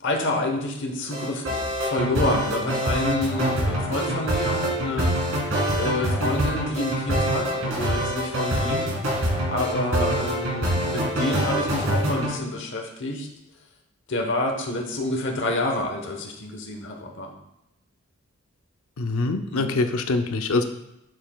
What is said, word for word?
Alter eigentlich den Zugriff verloren. Da hat ein Freund von mir hat eine äh, Freundin, die ein Kind hat, also jetzt nicht von ihm, aber äh, mit dem habe ich mich auch mal ein bisschen beschäftigt. Der war zuletzt so ungefähr drei Jahre alt, als ich die gesehen habe, aber Mhm, okay, verständlich. Also